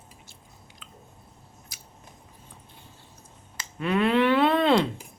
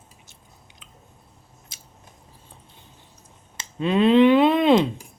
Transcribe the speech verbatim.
อืม